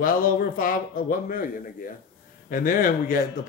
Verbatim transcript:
well over five, uh, one million again. And then we get the